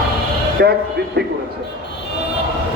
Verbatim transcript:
Tax বৃদ্ধি করেছে।